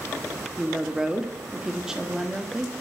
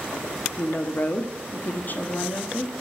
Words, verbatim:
You know the road? If you can show the window, please.